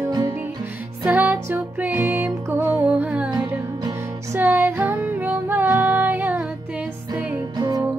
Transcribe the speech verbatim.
साँचो प्रेमको हार सायद हाम्रो माया त्यस्तै